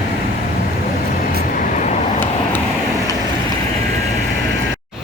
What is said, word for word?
(no speech)